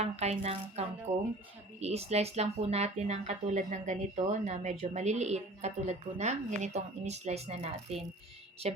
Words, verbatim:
tangkay ng kangkong. I-slice lang po natin ng katulad ng ganito na medyo maliliit, katulad po ng ganitong in-slice na natin.